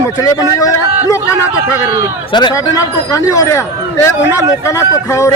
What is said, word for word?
ਮਸਲੇ ਬਣੇ ਹੋਏ ਆ ਲੋਕਾਂ ਨਾਲ ਧੋਖਾ ਕਰਨ ਲਈ। ਸਾਡੇ ਨਾਲ ਧੋਖਾ ਨਹੀਂ ਹੋ ਰਿਹਾ, ਇਹ ਉਹਨਾਂ ਲੋਕਾਂ ਨਾਲ ਧੋਖਾ ਹੋ ਰਿਹਾ।